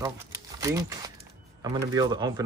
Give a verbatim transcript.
I don't think I'm gonna be able to open